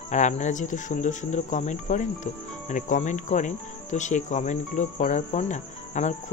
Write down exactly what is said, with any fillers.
আর আপনারা যেহেতু সুন্দর সুন্দর কমেন্ট পড়েন তো মানে কমেন্ট করেন তো সেই কমেন্টগুলো পড়ার পর না আমার খুব